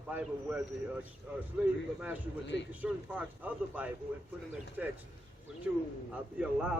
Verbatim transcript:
Bible where the uh, uh, slave master would take certain parts of the Bible and put them in text to uh, be allowed